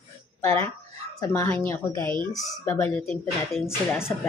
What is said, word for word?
Tara, samahan niyo ako guys. Babalutin po natin sila sa